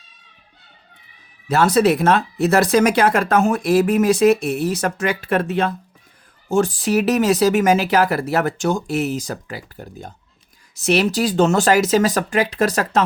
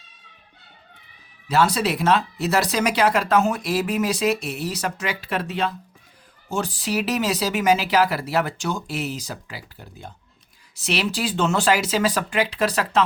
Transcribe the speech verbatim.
ध्यान से देखना, इधर से मैं क्या करता हूँ, ए बी में से ए ई सब्ट्रैक्ट कर दिया और सी डी में से भी मैंने क्या कर दिया बच्चों, ए ई सब्ट्रैक्ट कर दिया। सेम चीज़ दोनों साइड से मैं सब्ट्रैक्ट कर सकता हूँ।